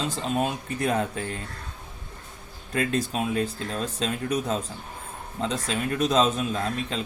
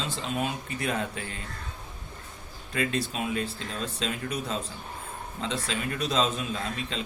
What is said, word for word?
Amount किती राहते trade discount लेस केल्यावर सेवन्टी टू थाउजंड. मग आता सेवन्टी टू थाउजंडला मी